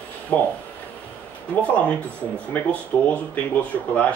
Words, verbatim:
Bom, não vou falar muito fumo. Fumo é gostoso, tem gosto de chocolate.